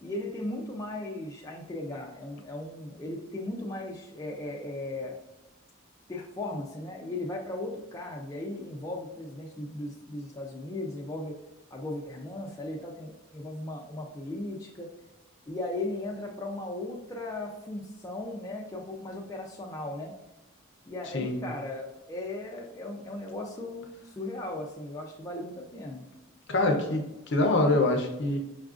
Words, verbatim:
e ele tem muito mais a entregar, é um, é um, ele tem muito mais é, é, é, performance, né? E ele vai para outro cargo, e aí envolve o presidente dos, dos Estados Unidos, envolve a governança, ali tá, tem, envolve uma, uma política, e aí ele entra para uma outra função, né, que é um pouco mais operacional, né? E aí, Sim. cara, é, é, um, é um negócio surreal, assim, eu acho que vale muito a pena. Cara, que, que da hora, eu acho que